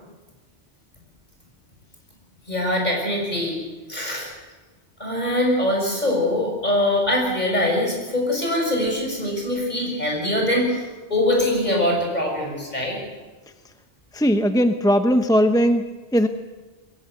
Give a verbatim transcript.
Yeah, definitely. And also, uh, I've realized focusing on solutions makes me feel healthier than overthinking about the problems, right? See, again, problem solving is